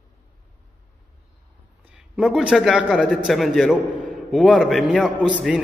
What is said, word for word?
ما قلتش هذا العقار هذا الثمن ديالو هو أربعمية وسبعين